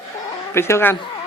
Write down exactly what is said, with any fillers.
ไปเที่ยวกัน